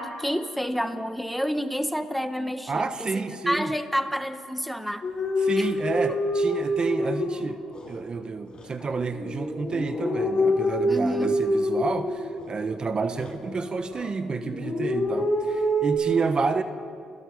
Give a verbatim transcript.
quem fez já morreu e ninguém se atreve a mexer. Ah, sim, sim. Ajeitar para de funcionar. Sim, é. Tinha, tem, a gente... Eu, eu, eu sempre trabalhei junto com T I também, né? Apesar da minha área ser visual, é, eu trabalho sempre com o pessoal de T I, com a equipe de T I e tal. E tinha várias